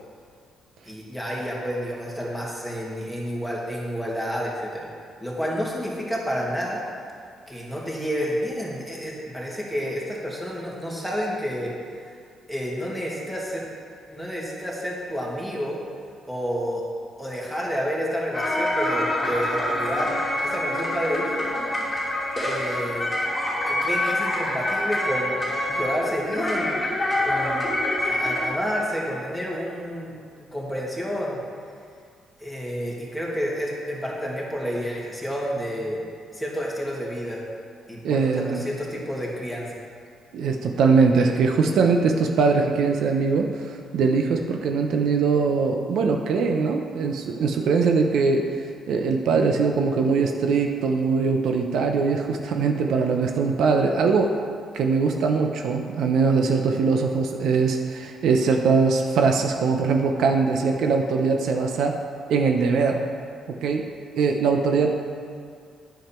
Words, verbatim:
Y ya ahí ya pueden, digamos, estar más en, en, igual, en igualdad, etcétera. Lo cual no significa para nada que no te lleves bien. Eh, eh, parece que estas personas no, no saben que eh, no, necesitas ser, no necesitas ser tu amigo o, o dejar de haber esta relación pues, de, de, de autoridad, esta relación padre-hijo, eh, que es incompatible con llevarse bien, con amarse, con tener una comprensión. Eh, y creo que es en parte también por la idealización de ciertos estilos de vida y por eh, ciertos, ciertos tipos de crianza. Es totalmente, es que justamente estos padres que quieren ser amigos del hijo es porque no han tenido, bueno, creen, ¿no? En su, en su creencia de que eh, el padre ha sido como que muy estricto, muy autoritario, y es justamente para lo que está un padre. Algo que me gusta mucho, al menos de ciertos filósofos, es, es ciertas frases, como por ejemplo Kant decía que la autoridad se basa en el deber, ¿ok? Eh, la autoridad